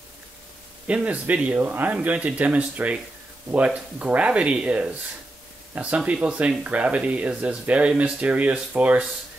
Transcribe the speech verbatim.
In this video, I'm going to demonstrate what gravity is. Now, some people think gravity is this very mysterious force